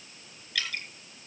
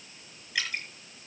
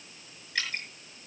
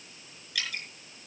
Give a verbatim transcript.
(no speech)